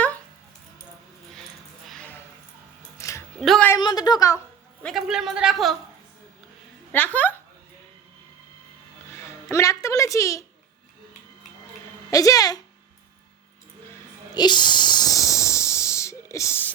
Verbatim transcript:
ঢোকাও, এর মধ্যে ঢোকাও, মেকআপগুলোর মধ্যে রাখো রাখো আমি রাখতে বলেছি। এই যে ইস